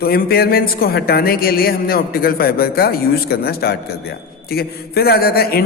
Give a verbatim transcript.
तो इम्पेयरमेंट्स को हटाने के लिए हमने ऑप्टिकल फाइबर का यूज करना स्टार्ट कर दिया, ठीक है। फिर आ जाता है